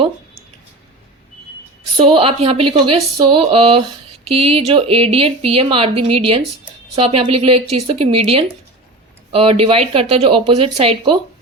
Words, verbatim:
सो so, आप यहाँ पे लिखोगे सो so, uh, कि जो A D and P M are the medians. सो आप यहाँ पे लिख लो एक चीज़ तो कि मीडियन डिवाइड uh, करता है जो ऑपोजिट साइड को